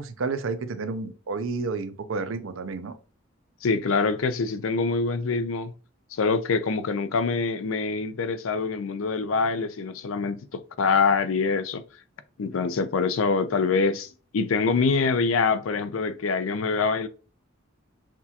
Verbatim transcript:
musicales hay que tener un oído y un poco de ritmo también, ¿no? Sí, claro que sí, sí tengo muy buen ritmo, solo que como que nunca me, me he interesado en el mundo del baile, sino solamente tocar y eso. Entonces, por eso tal vez, y tengo miedo ya, por ejemplo, de que alguien me vea bailar